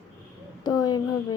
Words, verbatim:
তো এভাবে